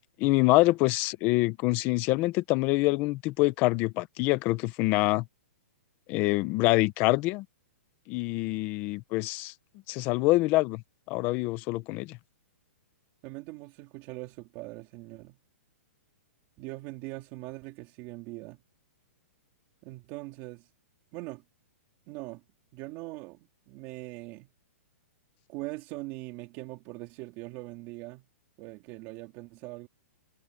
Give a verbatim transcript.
Y mi madre, pues, eh, coincidencialmente también le dio algún tipo de cardiopatía, creo que fue una eh, bradicardia, y pues se salvó de milagro. Ahora vivo solo con ella. Lamento mucho escucharlo de su padre, señor. Dios bendiga a su madre que sigue en vida. Entonces, bueno, no, yo no me cuezo ni me quemo por decir Dios lo bendiga. Puede que lo haya pensado